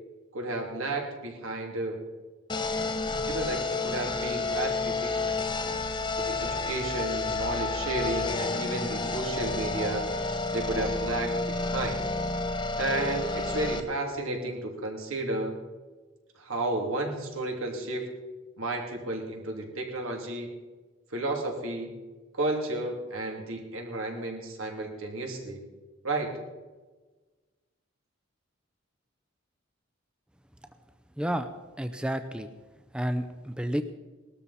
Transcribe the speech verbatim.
could have lagged behind, uh, you know, like could have been badly behind. So the education, knowledge sharing, and even the social media, they could have lagged behind. And it's very fascinating to consider how one historical shift might ripple into the technology, philosophy, culture, and the environment simultaneously. Right? Yeah, exactly. And building